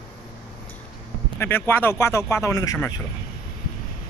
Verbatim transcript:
那边刮到刮到刮到那个上面去了。